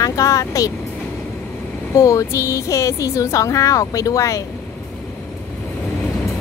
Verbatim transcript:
ก็ติดปู่ จี อี เค สี่ศูนย์สองห้า ออกไปด้วย